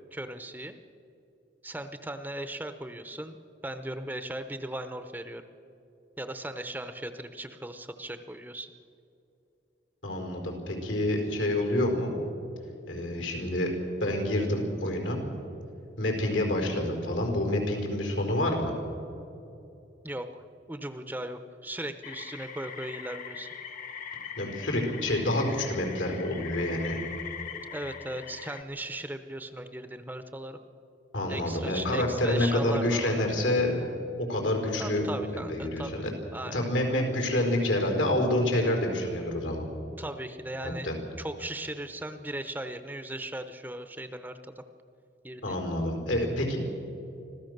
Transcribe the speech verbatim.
currency'yi. Sen bir tane eşya koyuyorsun. Ben diyorum bu eşyaya bir divine orb veriyorum. Ya da sen eşyanın fiyatını bir çift kalıp satışa koyuyorsun. Anladım. Peki şey oluyor mu? Ee, şimdi ben girdim oyuna. Mapping'e başladım falan. Bu mapping'in bir sonu var mı? Yok. Ucu bucağı yok. Sürekli üstüne koya koya ilerliyorsun. Ya sürekli şey daha güçlü map'ler mi oluyor yani? Evet evet. Kendini şişirebiliyorsun o girdiğin haritaları. Anladım. Ekstra, Yani ekstra karakter ne kadar eşyalar da var. güçlenirse o kadar Tabii güçlü tabii map'e kanka giriyorsun. tabii. E, tabii Aynen. map, map güçlendikçe herhalde aldığın şeyler de güçleniyor o zaman. Tabii ki de yani Map'ten. çok şişirirsen bir eşya yerine yüz eşya düşüyor o şeyden haritadan girdiğin. Anladım. E, peki